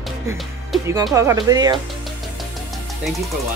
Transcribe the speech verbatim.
You gonna close out the video? Thank you for watching.